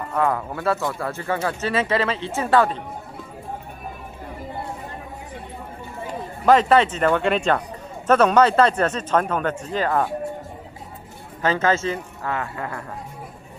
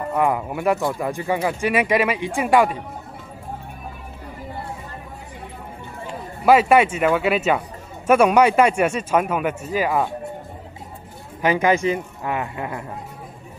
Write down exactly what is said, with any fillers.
啊，我们再走走去看看，今天给你们一镜到底。卖袋子的，我跟你讲，这种卖袋子的是传统的职业啊，很开心啊，哈哈哈。